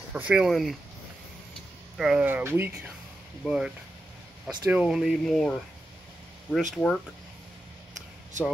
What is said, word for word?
are feeling uh, weak, but I still need more wrist work.